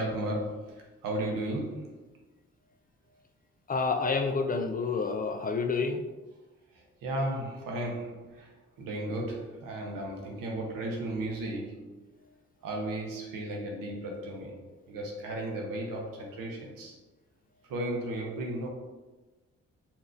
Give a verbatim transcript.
Kumar. How are you doing? Uh, I am good, Anbu. Uh, how are you doing? Yeah, I'm fine. Doing good. And I'm thinking about traditional music always feel like a deep breath to me because carrying the weight of generations flowing through every note.